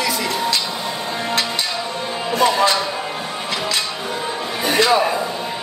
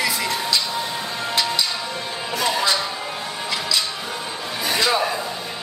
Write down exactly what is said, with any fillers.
Easy. Come on, Mark. Get up.